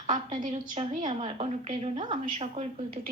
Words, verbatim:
আপনাদের উৎসাহই আমার অনুপ্রেরণা। আমার সকল ভুল ত্রুটি